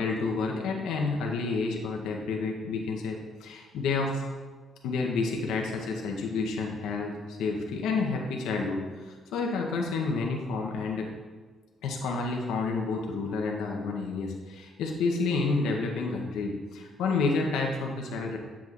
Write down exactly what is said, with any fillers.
to work at an early age or deprivate, we can say, they of their basic rights such as education, health, safety, and happy childhood. So it occurs in many forms and is commonly found in both rural and the urban areas, especially in developing countries. One major types of the child